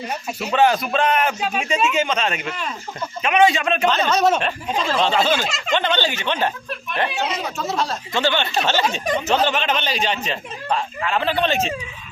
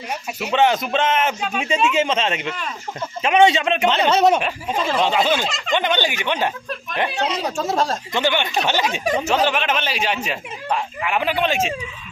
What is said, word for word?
Supra supra নিচের দিকে মাথা রাখবে। কেমন হয়েছে আপনার? ভালো ভালো ভালো। কোনটা ভালো লেগেছে? কোনটা? চন্দ্রভাগা। চন্দ্রভাগা ভালো লেগেছে? চন্দ্রভাগাটা ভালো লেগেছে। আচ্ছা, আর আপনার কেমন লেগেছে?